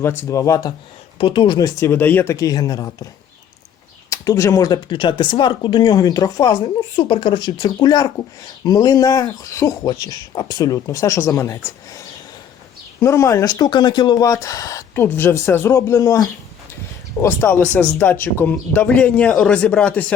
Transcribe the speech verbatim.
двадцять два вата потужності видає такий генератор. Тут вже можна підключати сварку до нього, він трьохфазний. Ну, супер, коротше, циркулярку, млина, що хочеш. Абсолютно, все, що заманеться. Нормальна штука на кіловат. Тут вже все зроблено. Осталося з датчиком давлення розібратися.